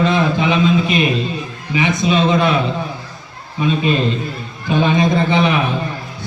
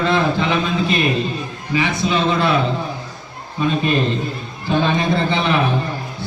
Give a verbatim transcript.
కూడా చాలా మందికి మ్యాథ్స్లో కూడా మనకి చాలా అనేక రకాల